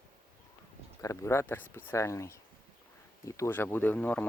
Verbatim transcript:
Карбюратор спеціальний. І теж буде в нормі